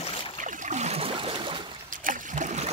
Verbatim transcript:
(no speech)